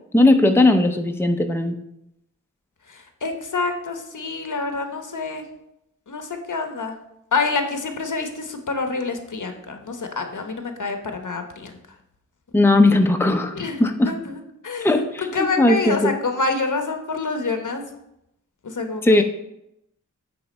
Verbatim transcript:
No lo explotaron lo suficiente para mí. Exacto, sí, la verdad no sé, no sé qué onda. Ay, la que siempre se viste súper horrible es Priyanka. No sé, a, a mí no me cae para nada Priyanka. No, a mí tampoco. ¿Tú qué me Ay, qué creído? O sea, feo. con mayor razón por los Jonas. O sea, como que Sí.